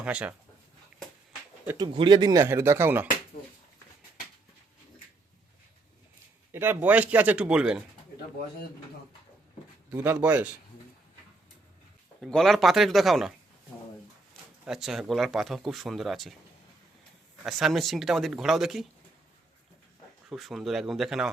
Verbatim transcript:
হাসা একটু ঘুরিয়ে দিন না, একটু দেখাও না। এটার বয়স কি আছে একটু বলবেন? এটা বয়স আছে দু দাঁত। দু দাঁত বয়স। গলার পাথর একটু দেখাও না। আচ্ছা, গলার পাথর খুব সুন্দর আছে। আর সামনের সিংটা আমাদের ঘোরাও দেখি, খুব সুন্দর একদম, দেখে নাও।